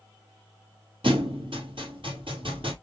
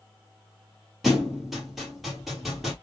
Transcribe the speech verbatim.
(no speech)